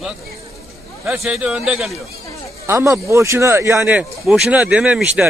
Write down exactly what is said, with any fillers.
Her şeyde önde geliyor. Ama boşuna yani boşuna dememişler.